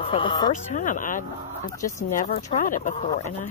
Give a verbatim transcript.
For the first time, I, I've just never tried it before, and I